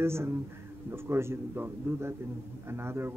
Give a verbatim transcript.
and of course you don't do that in another